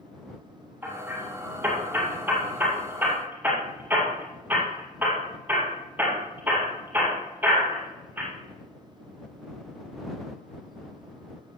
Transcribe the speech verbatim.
(no speech)